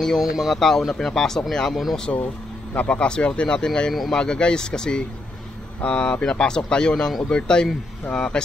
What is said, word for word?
yung mga tao na pinapasok ni amo, no. So napakaswerte natin ngayon umaga guys kasi uh, pinapasok tayo ng overtime uh,